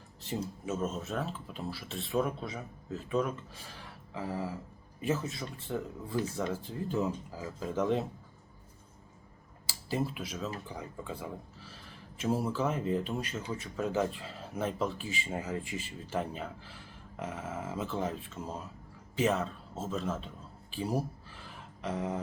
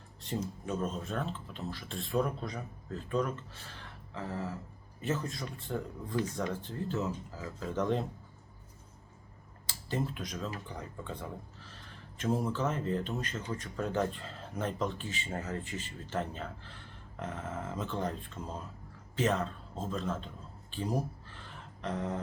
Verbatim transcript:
Всім доброго вже ранку, тому що три сорок уже, вівторок. Я хочу, щоб це, ви зараз це відео передали тим, хто живе в Миколаєві, показали. Чому в Миколаєві? Тому що я хочу передати найпалкіші, найгарячіші вітання миколаївському піар-губернатору Кіму.